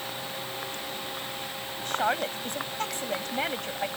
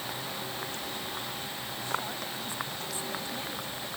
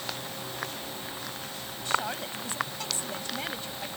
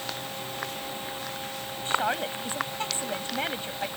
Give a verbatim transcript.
Charlotte is an excellent manager at